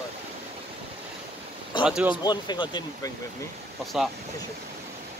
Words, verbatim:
I'll do There's one thing I didn't bring with me. What's that?